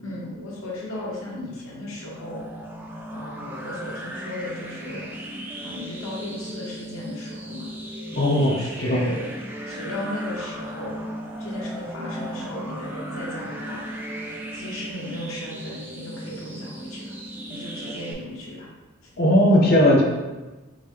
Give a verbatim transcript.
嗯，我所知道的，像以前的时候，呃，我所听说的就是，呃，一到六四事件的时候嘛，就哦，知道。是只要那个时候这件事情发生的时候，你的人在加拿大，即使你没有身份，你都可以不用再回去了，你就直接移民去吧。哦，天呐，